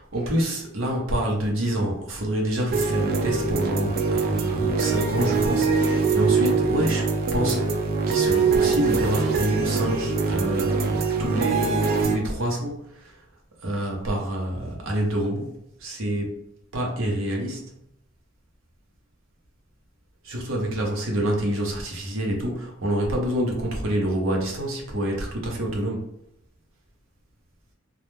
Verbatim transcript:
En plus, là on parle de dix ans, il faudrait déjà faire le test pendant cinq ans je pense. Et ensuite, ouais, je pense qu'il serait possible de rajouter le singe euh, tous, les, tous les trois ans euh, par, euh, à l'aide de robots. C'est pas irréaliste. Surtout avec l'avancée de l'intelligence artificielle et tout, on n'aurait pas besoin de contrôler le robot à distance, il pourrait être tout à fait autonome.